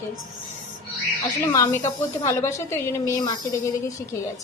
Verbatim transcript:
আসলে মা মেকআপ করতে ভালোবাসে তো, এই জন্য মেয়ে মাকে দেখে দেখে শিখে গেছে।